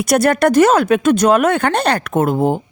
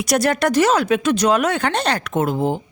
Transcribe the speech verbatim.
Mixture জারটা ধুয়ে অল্প একটু জলও এখানে অ্যাড করব।